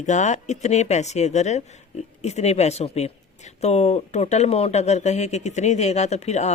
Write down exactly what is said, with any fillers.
इतने पैसे, अगर इतने पैसों पे, तो टोटल अमाउंट अगर कहे कि कितनी देगा तो फिर आप